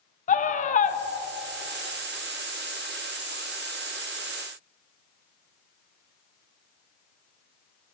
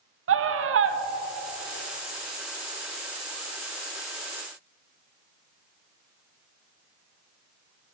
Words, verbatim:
(no speech)